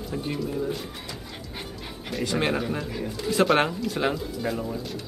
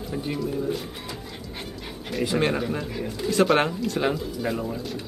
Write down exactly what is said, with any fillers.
Sa Gmail. Isa meron na. Isa pa lang? Isa lang? Dalawa.